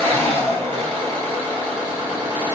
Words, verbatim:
(no speech)